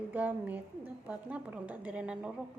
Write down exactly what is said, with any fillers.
gamit, dapat na parang ta dire nanurok.